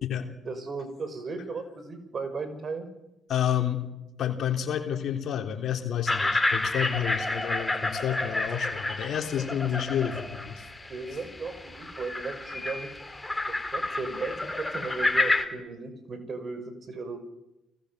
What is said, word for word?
Ja. Hast du hast du Sephiroth besiegt bei beiden Teilen? Ähm, beim beim zweiten auf jeden Fall, beim ersten weiß ich nicht. Beim zweiten habe ich's, also beim zweiten leider auch schon, aber der erste ist irgendwie schwieriger. Ja, das habe ich auch besiegt, aber vielleicht sogar mit vierzehn, dreizehn, vierzehn oder so habe ich den besiegt mit Level siebzig oder so.